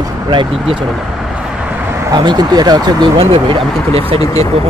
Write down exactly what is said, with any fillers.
Right দিক দিয়ে চলে যাও। আমি কিন্তু এটা হচ্ছে ওয়ান ওয়ে রোড, আমি কিন্তু লেফট সাইডে গিয়ে